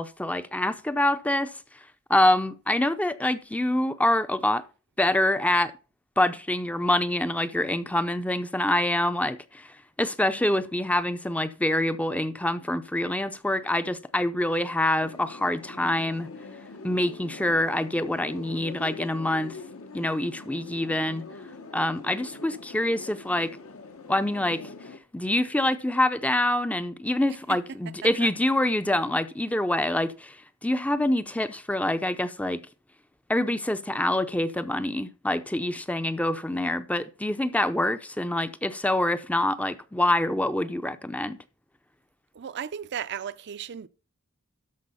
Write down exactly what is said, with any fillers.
to like ask about this. Um, I know that like you are a lot better at budgeting your money and like your income and things than I am, like especially with me having some like variable income from freelance work. I just, I really have a hard time making sure I get what I need like in a month, you know, each week even. Um, I just was curious if like, well, I mean like, do you feel like you have it down? And even if like, if you do or you don't, like either way, like, do you have any tips for like, I guess like everybody says to allocate the money like to each thing and go from there, but do you think that works? And like, if so, or if not, like why, or what would you recommend? Well, I think that allocation